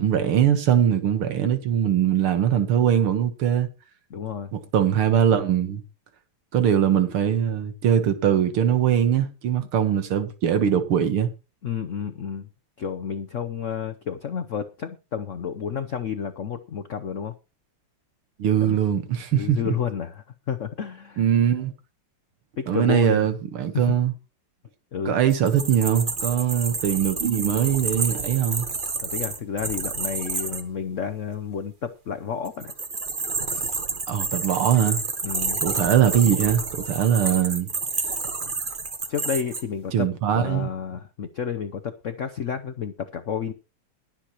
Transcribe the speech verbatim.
cũng rẻ, sân thì cũng rẻ, nói chung mình mình làm nó thành thói quen vẫn ok. Đúng rồi. Một tuần hai ba lần, có điều là mình phải ờ, chơi từ từ cho nó quen á, chứ mắc công là sẽ dễ bị đột quỵ á. Ừ, ừ, ừ. Kiểu mình trông ờ, kiểu chắc là vợt chắc tầm khoảng độ bốn năm trăm nghìn là có một một cặp rồi đúng không? Dư Tầm luôn. dư dư luôn à? Ừ. Bữa nay Pickleball. ờ, bạn có có Ừ, ấy sở thích gì không, có tìm được cái gì mới để ấy không? sở thích à? Thực ra thì dạo này mình đang ờ, muốn tập lại võ bạn ạ. Ồ, tập võ hả? Ừ. Cụ thể là cái gì ha, cụ thể là Trước đây thì mình có tập trường phái? ờ, mình trước đây mình có tập pencak silat, với mình tập cả ballin.